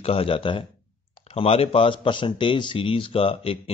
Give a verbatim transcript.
कहा जाता है। हमारे पास परसेंटेज सीरीज़ का एक